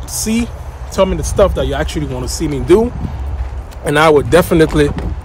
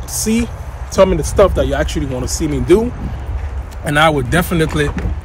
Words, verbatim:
see. Tell me the stuff that you actually want to see me do, and I would definitely